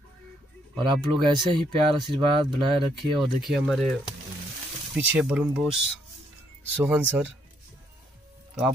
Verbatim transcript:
और आप लोग ऐसे ही प्यार आशीर्वाद बनाए रखिए। और देखिए हमारे पीछे वरुण बोस, सोहन सर।